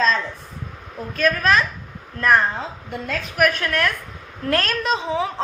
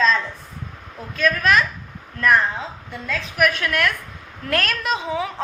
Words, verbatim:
palace. Okay everyone? Now the next question is, name the home